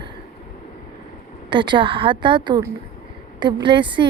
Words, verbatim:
त्याच्या हातातून ते ब्लेसिंग